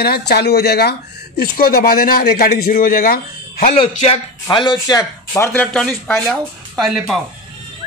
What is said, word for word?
ना, चालू हो जाएगा, इसको दबा देना, रिकॉर्डिंग शुरू हो जाएगा। Hello check, hello check, Bharat electronics, पहले आओ पहले पाओ।